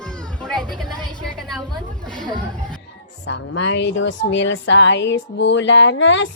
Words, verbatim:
Ready ka na nga i-share ka naman? Sang may dos mil sais bulan na